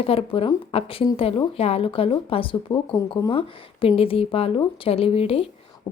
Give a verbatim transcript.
కర్పూరం, అక్షింతలు, యాలుకలు, పసుపు, కుంకుమ, పిండి దీపాలు, చలివిడి,